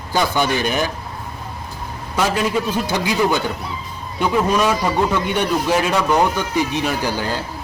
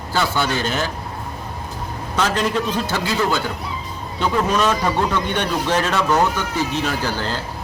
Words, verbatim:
ਝਾਸਾ ਦੇ ਰਿਹਾ ਤਾਂ ਜਾਣੀ ਕਿ ਤੁਸੀਂ ਠੱਗੀ ਤੋਂ ਬਚ ਰਹੋ, ਕਿਉਂਕਿ ਹੁਣ ਠੱਗੋ ਠੱਗੀ ਦਾ ਯੁੱਗ ਹੈ ਜਿਹੜਾ ਬਹੁਤ ਤੇਜ਼ੀ ਨਾਲ ਚੱਲ ਰਿਹਾ ਹੈ।